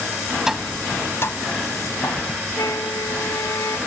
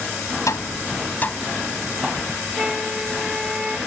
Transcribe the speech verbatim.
(no speech)